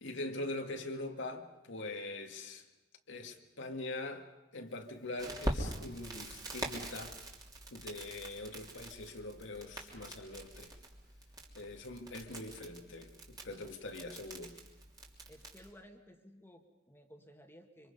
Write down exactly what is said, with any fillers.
Y dentro de lo que es Europa, pues España en particular es muy distinta de otros países europeos más al norte. Eh, son, es muy diferente, pero te gustaría, seguro. ¿Qué lugar en específico me aconsejarías que